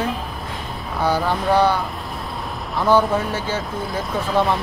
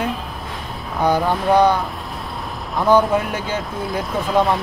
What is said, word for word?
আর আমরা আনোয়ার বাড়ির লেগে একটু লেট করছিলাম।